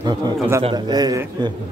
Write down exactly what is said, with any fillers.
감사합니다. 감사합니다. 예, 예. 예.